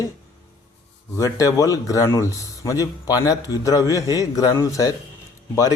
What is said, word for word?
Wettable granules म्हणजे पाण्यात विद्राव्य हे ग्रॅन्युल्स आहेत. बारीक